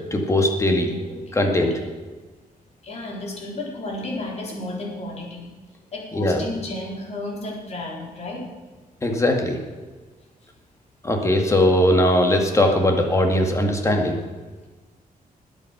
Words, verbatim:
to post daily content. Yeah, exactly. Okay, so now let's talk about the audience understanding.